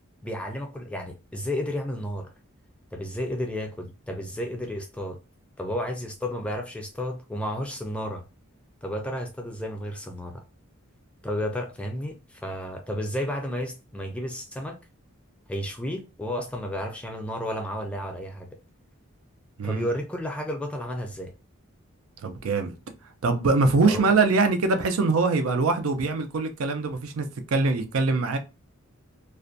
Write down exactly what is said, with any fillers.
بيعلمك كل، يعني ازاي قدر يعمل نار، طب ازاي قدر ياكل، طب ازاي قدر يصطاد. طب هو عايز يصطاد ما بيعرفش يصطاد ومعهوش صنارة، طب يا ترى هيصطاد ازاي من غير صنارة؟ طب يا ترى فاهمني؟ ف طب ازاي بعد ما يس... ما يجيب السمك هيشويه وهو اصلا ما بيعرفش يعمل نار ولا معاه ولاعة ولا اي حاجة؟ امم. فبيوريك كل حاجة البطل عملها ازاي. طب جامد. طب ما فيهوش اه ملل يعني كده، بحيث ان هو هيبقى لوحده وبيعمل كل الكلام ده مفيش ناس تتكلم يتكلم معاه؟